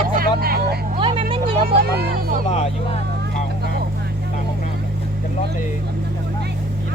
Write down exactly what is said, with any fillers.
โอ้ยมันไม่เหนียวบนมือบอกว่าอยู่ทางน้ำน้ำของน้ำจะรอดเลย